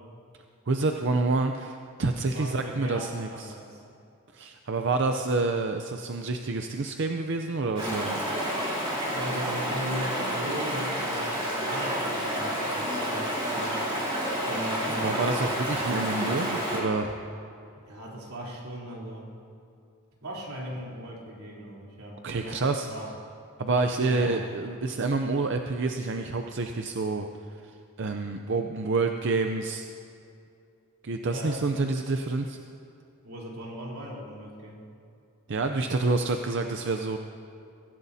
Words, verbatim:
Wizard hunderteins, tatsächlich sagt mir das nichts. Aber war das, äh, ist das so ein richtiges Dings-Game gewesen, oder was? War das auch wirklich eine Runde, oder? Ja, das war schon, also, war schon eine MMORPG, ja. Okay, krass. Aber ich, äh, ist MMORPGs nicht eigentlich hauptsächlich so ähm, Open-World-Games? Geht das ja nicht so unter diese Differenz? Wo ist es hunderteins war ein Open-World-Game? Ja, ich dachte, du hast gerade gesagt, das wäre so